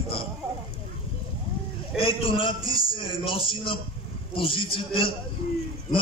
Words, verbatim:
Ето на ти се носи на позицията